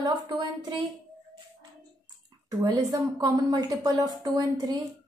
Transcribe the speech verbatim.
of two and three. twelve is the common multiple of two and three.